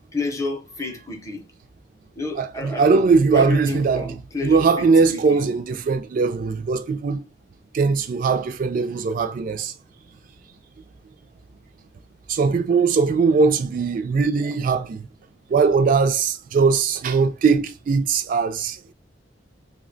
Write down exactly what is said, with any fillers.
pleasure fade quickly. You know, I, I, I I don't know if you agree with me that um, you know pleasure fades happiness quickly. comes in different levels because people tend to have different levels of happiness. Some people some people want to be really happy while others just you know take it as